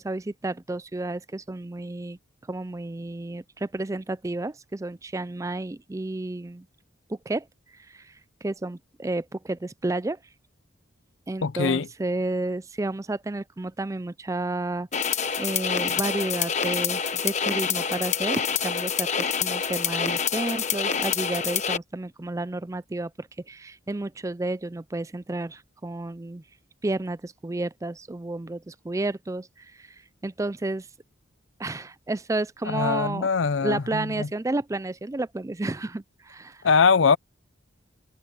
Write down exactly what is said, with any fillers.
a visitar dos ciudades que son muy, como muy representativas, que son Chiang Mai y Phuket, que son, eh, Phuket es playa. Ok, Entonces, sí vamos a tener como también mucha eh, variedad de, de turismo para hacer. Vamos a estar pues, como el tema de los templos. Allí ya revisamos también como la normativa, porque en muchos de ellos no puedes entrar con piernas descubiertas u hombros descubiertos. Entonces, esto es como la ah, planeación de la planeación de la planeación. ah, wow.